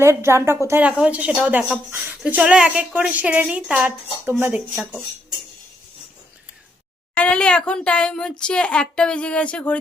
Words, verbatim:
ড্রামটা কোথায় রাখা হয়েছে সেটাও দেখাবো। তো চলো এক এক করে সেরে নিই, তার তোমরা দেখতে থাকো। ফাইনালি এখন টাইম হচ্ছে একটা বেজে গেছে, ঘড়ি